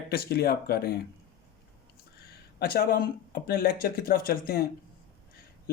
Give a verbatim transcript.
Practice के लिए आप कर रहे हैं। अच्छा, अब हम अपने लेक्चर की तरफ चलते हैं।